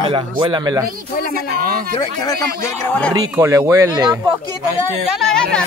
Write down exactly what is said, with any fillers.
Huélamela, huélamela. Rico le huele.